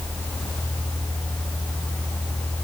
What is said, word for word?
(no speech)